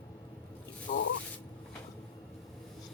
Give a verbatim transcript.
Oh.